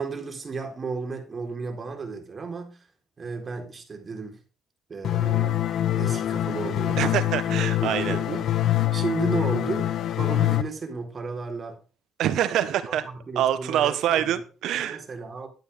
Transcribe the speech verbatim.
Kandırılırsın, yapma oğlum etme oğlum, yine bana da dediler ama e, ben işte dedim e, eski kafalı oldum. Aynen. Şimdi ne oldu? Babamı dinleseydim o paralarla altın alsaydın. Mesela